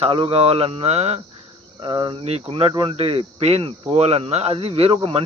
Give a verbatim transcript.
solve కావాలన్నా నీకున్నటువంటి pain పోవాలన్నా అది వేరొక మనిషి